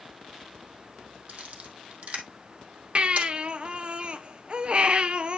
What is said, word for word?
(no speech)